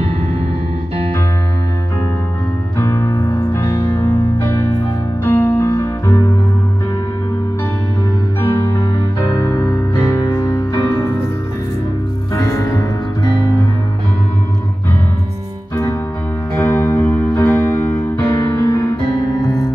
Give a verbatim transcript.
(no speech)